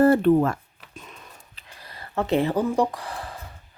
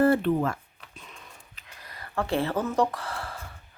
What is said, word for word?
kedua. Oke, untuk